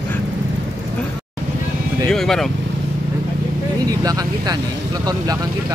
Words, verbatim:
Yuk, gimana Om? Ini di belakang kita nih, peleton belakang kita.